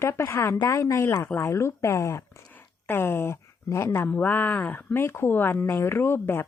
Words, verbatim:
รับประทานได้ในหลากหลายรูปแบบแต่แนะนำว่าไม่ควรในรูปแบบ